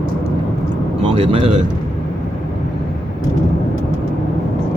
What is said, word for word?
มองเห็นไหมเอ่ย